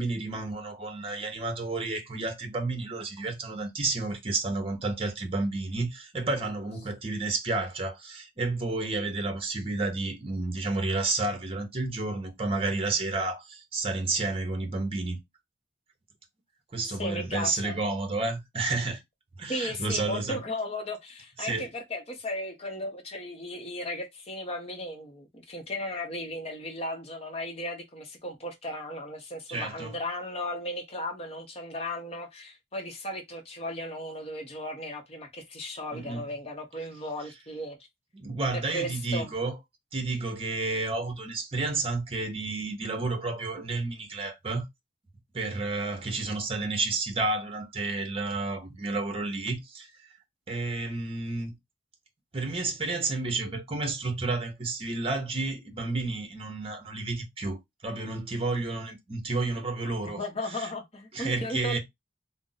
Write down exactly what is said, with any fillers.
bambini rimangono con gli animatori e con gli altri bambini, loro si divertono tantissimo perché stanno con tanti altri bambini e poi fanno comunque attività in spiaggia e voi avete la possibilità di, mh, diciamo, rilassarvi durante il giorno e poi magari la sera stare insieme con i bambini. Questo Sì, mi potrebbe essere piace. comodo, eh? Sì, Lo sì, so, lo molto so. comodo, anche Sì, perché poi sai, quando cioè, i, i ragazzini, i bambini, finché non arrivi nel villaggio non hai idea di come si comporteranno, nel senso, ma certo. andranno al mini club, non ci andranno, poi di solito ci vogliono uno o due giorni, no, prima che si sciolgano, Mhm. vengano coinvolti, per Guarda, io ti questo. dico, ti dico che ho avuto un'esperienza anche di, di lavoro proprio nel mini club, perché ci sono state necessità durante il mio lavoro lì. Ehm, per mia esperienza invece, per come è strutturata in questi villaggi, i bambini non, non li vedi più, proprio non ti vogliono, non ti vogliono proprio loro, Non ti vogliono. perché